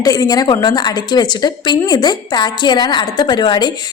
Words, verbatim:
ഇതിങ്ങനെ കൊണ്ടുവന്ന് അടുക്കി വെച്ചിട്ട് പിന്നെ ഇത് പാക്ക് ചെയ്യാനാണ് അടുത്ത പരിപാടി.